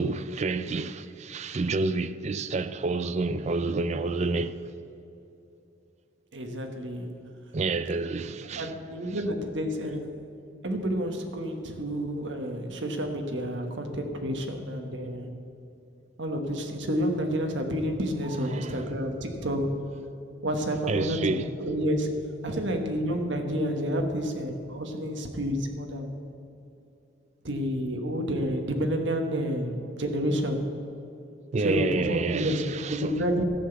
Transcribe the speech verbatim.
twenty to just be start hustling, hustling, hustling. Exactly. Yeah, that's it. And you know that there's um, everybody wants to go into uh, social media content creation and uh, all of these things. So young Nigerians are building business on Instagram, TikTok, WhatsApp, and It's other things. Because sweet. yes, I feel like the young Nigerians they have this um, hustling spirit more than the old uh, the millennial uh, generation. Yeah, So yeah, people, yeah, yes, yeah. they'll be driving